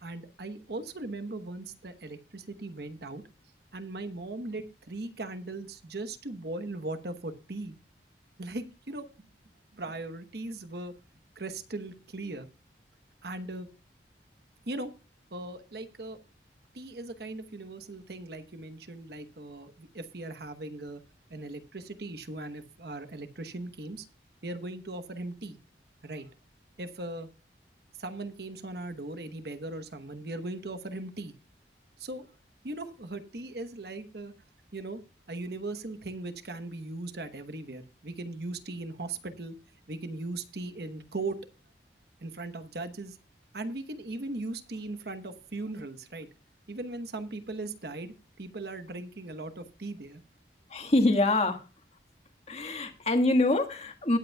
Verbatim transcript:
And I also remember once the electricity went out, and my mom lit three candles just to boil water for tea. Like, you know, priorities were crystal clear. And uh, you know uh, like uh, tea is a kind of universal thing, like you mentioned. Like uh, if we are having uh, an electricity issue, and if our electrician comes, we are going to offer him tea, right? If uh, someone comes on our door, any beggar or someone, we are going to offer him tea. So, you know, her tea is like, uh, you know, a universal thing which can be used at everywhere. We can use tea in hospital, we can use tea in court, in front of judges, and we can even use tea in front of funerals, right? Even when some people has died, people are drinking a lot of tea there. Yeah. And you know,